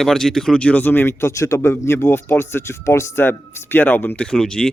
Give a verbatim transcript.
Najbardziej tych ludzi rozumiem i to, czy to by nie było w Polsce, czy w Polsce, wspierałbym tych ludzi.